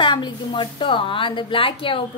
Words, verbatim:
ஃபேமிலிக்கு மட்டும் அந்த பிளாக்கியாவை